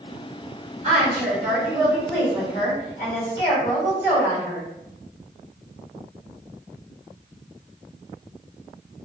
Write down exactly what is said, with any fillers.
I'm sure Dorothy will be pleased with her, and the Scarecrow will dote on her.